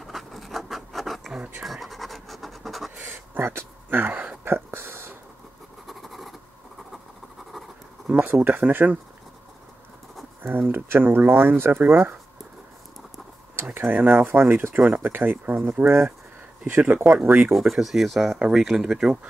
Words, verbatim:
Okay. Right, now, pecs. Muscle definition. And general lines everywhere. Okay, and now finally just join up the cape around the rear. He should look quite regal because he is a, a regal individual.